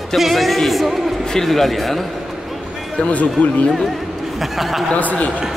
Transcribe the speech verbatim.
Temos aqui filho do Galeano, temos o Gu lindo. Então é o seguinte,